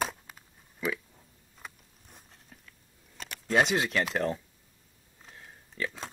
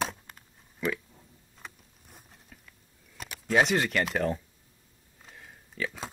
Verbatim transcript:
Wait. Yeah, I seriously can't tell. Yeah,